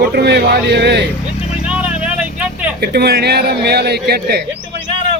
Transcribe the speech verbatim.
ஒற்றுமை வாழியவே. எட்டு மணி நேரம் வேலை கேட்டு எட்டு மணி நேரம் வேலை கேட்டு எட்டு மணி நேரம்